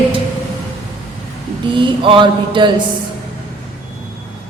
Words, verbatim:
d orbitals.